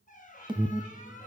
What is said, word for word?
(no speech)